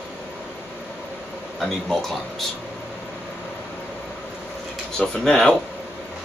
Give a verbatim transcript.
I need more clamps. So for now,